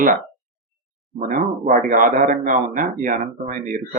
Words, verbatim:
మనం వాటికి ఆధారంగా ఉన్న ఈ అనంతమైన ఎరుక